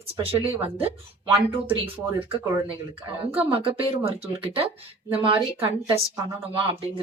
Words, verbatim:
Especially வந்து one two three four இருக்க குழந்தைகளுக்கு. உங்க மகப்பேறு மருத்துவர்கிட்ட இந்த மாதிரி கண் டெஸ்ட் பண்ணணுமா அப்படிங்கிற